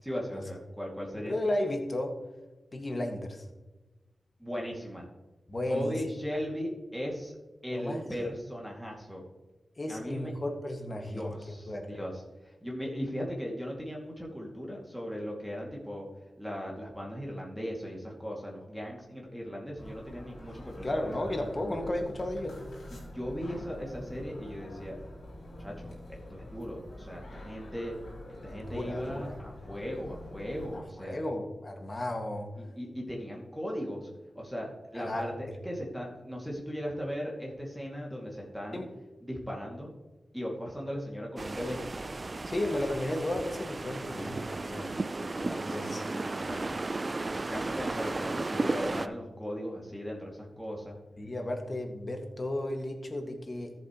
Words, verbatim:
Sí, va a ser, va a ser. ¿Cuál, cuál sería? ¿No la he visto? Peaky Blinders. Buenísima. Cody Buenísimo. Shelby es Lo el más, personajazo. A es mí el me... mejor personaje que puede Dios, haber. Dios. Yo me- y fíjate que yo no tenía mucha cultura sobre lo que eran tipo la- las bandas irlandesas y esas cosas, los gangs ir- irlandeses. Yo no tenía ni mucha cultura Claro, sobre no, eso. yo tampoco, nunca había escuchado de ellos. Y yo vi esa, esa serie y yo decía, muchacho, esto es duro. O sea, esta gente, esta gente Dura, iba dura. a fuego, a fuego. A O sea, fuego, armado, y, y- y tenían códigos. O sea, la parte carácter. que se está, no sé si tú llegaste a ver esta escena donde se están Sí, disparando y va pasando la señora con un bebé. sí, me lo terminé toda la serie, Entonces, casi que me pareció como si grabaran los códigos así dentro de esas cosas. y aparte ver todo el hecho de que